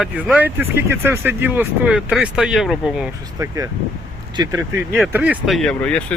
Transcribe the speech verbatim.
І знаєте, скільки це все діло стоїть? триста євро, по-моєму, щось таке. Чи три, ні, триста євро. Я щось